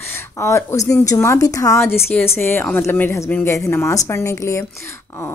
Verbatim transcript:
और उस दिन जुमा भी था, जिसकी वजह से मतलब मेरे हस्बैंड गए थे नमाज़ पढ़ने के लिए।